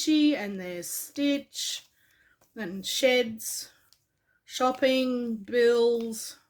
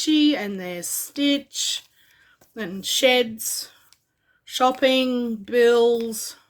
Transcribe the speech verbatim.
and there's Stitch and Sheds, shopping, bills,